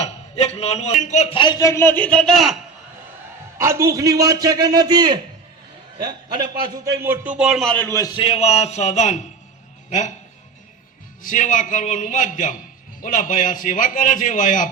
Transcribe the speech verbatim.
એક નાનો કોઈ થાય છે કે નથી થતા? આ દુઃખની વાત છે કે નથી? અને પાછું કઈ મોટું બોર્ડ મારેલું હોય સેવા સદન, હે સેવા કરવાનું માધ્યમ. ઓલા ભાઈ આ સેવા કરે છે ભાઈ